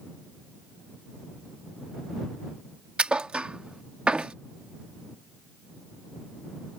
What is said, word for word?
(no speech)